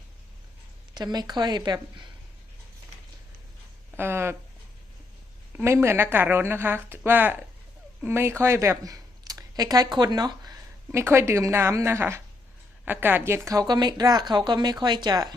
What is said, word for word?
จะไม่ค่อยแบบเอ่อไม่เหมือนอากาศร้อนนะคะว่าไม่ค่อยแบบคล้ายๆคนเนาะไม่ค่อยดื่มน้ำนะคะอากาศเย็นเขาก็ไม่รากเขาก็ไม่ค่อยจะ